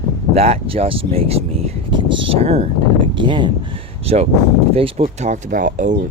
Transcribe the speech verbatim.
That just makes me concerned again. So Facebook talked about over